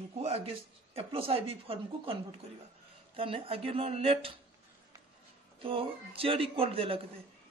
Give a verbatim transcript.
को आगे ए प्लस आई B form को कन्वर्ट करवा ताने आगे न लेट तो जेड इक्वल देला के